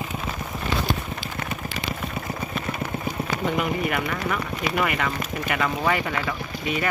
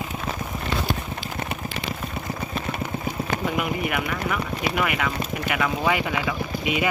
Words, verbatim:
เบิ่งน้องดีดำนะเนาะเล็กน้อยดำเป็นกระดำไว้เป็นไรดอกดีแล้ว